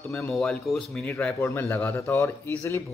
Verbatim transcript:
तो मैं मोबाइल को उस मिनी ट्राइपॉड में लगा देता था और इजीली